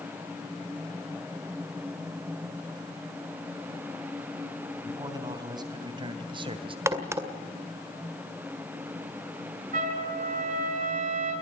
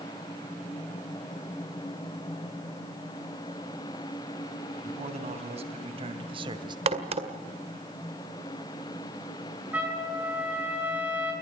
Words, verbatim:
Before the Nautilus could return to the surface.